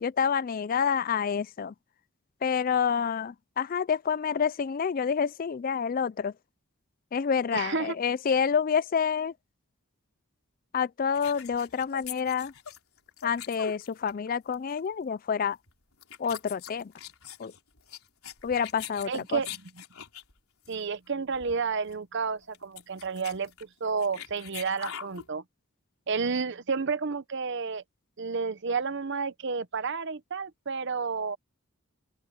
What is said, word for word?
Yo estaba negada a eso. Pero, ajá, después me resigné. Yo dije, sí, ya, el otro. Es verdad. eh, si él hubiese actuado de otra manera ante su familia con ella, ya fuera otro tema. Hu- Hubiera pasado Es otra que, cosa. sí, es que en realidad él nunca, o sea, como que en realidad le puso seriedad al asunto. Él siempre como que le decía a la mamá de que parara y tal, pero